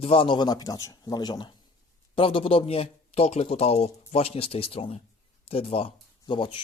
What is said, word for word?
dwa nowe napinacze znalezione. Prawdopodobnie to klekotało właśnie z tej strony. Te dwa. Zobaczcie.